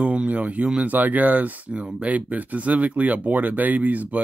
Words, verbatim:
You know, humans, I guess, you know, baby, specifically aborted babies, but